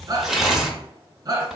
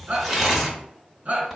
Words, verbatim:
Ah! Ah!